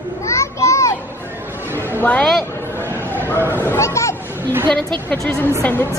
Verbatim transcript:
What? You're gonna take pictures and send it to